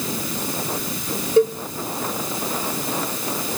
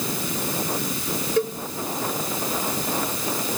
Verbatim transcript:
(no speech)